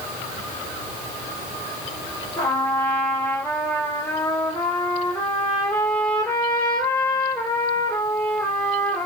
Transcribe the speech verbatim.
(no speech)